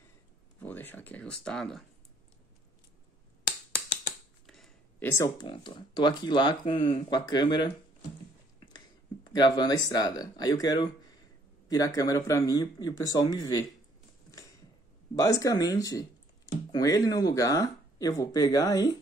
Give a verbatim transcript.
Vou deixar aqui ajustado. Esse é o ponto. Estou aqui lá com, com a câmera gravando a estrada. Aí eu quero virar a câmera para mim e o pessoal me ver. Basicamente, com ele no lugar, eu vou pegar aí